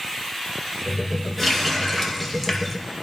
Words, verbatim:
(no speech)